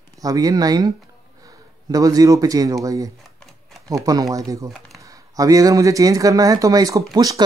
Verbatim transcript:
अब ये nine double zero पे चेंज होगा, ये ओपन हुआ है देखो। अभी अगर मुझे चेंज करना है तो मैं इसको पुश कर